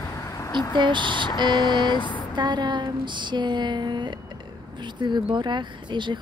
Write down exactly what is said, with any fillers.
I też y, staram się w tych wyborach, jeżeli